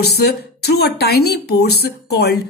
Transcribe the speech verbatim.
through a tiny pores called